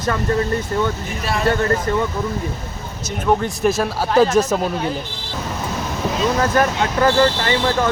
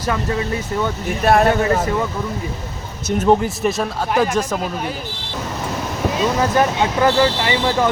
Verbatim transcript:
आमच्याकडनं ही सेवा तुझी तुझ्याकडे सेवा करून घे. चिंचपोकळी स्टेशन आत्ताच जस्ट समोरून गेलं. दोन हजार अठरा जो टाईम आहे तो